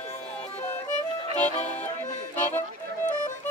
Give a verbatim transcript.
(no speech)